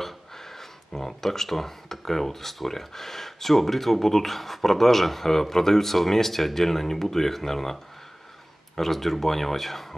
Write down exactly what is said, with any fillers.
Вот, так что такая вот история. Все, бритвы будут в продаже, продаются вместе, отдельно не буду их, наверное, раздербанивать.